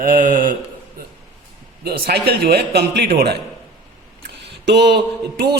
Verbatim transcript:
Cycle जो है complete हो रहा है। तो टू